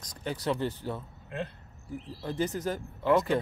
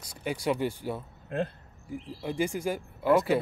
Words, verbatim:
X of it though. Yeah. Oh, this is it? Okay.